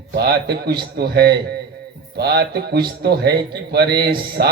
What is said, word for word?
बात कुछ तो है, बात कुछ तो है कि परेशान